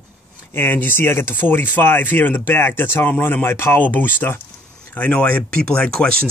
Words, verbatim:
And you see I got the forty-five here in the back. That's how I'm running my power booster. I know I had people had questions